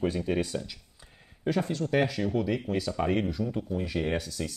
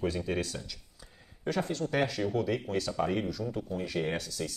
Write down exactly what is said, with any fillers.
coisa interessante. Eu já fiz um teste, eu rodei com esse aparelho junto com o I G S seiscentos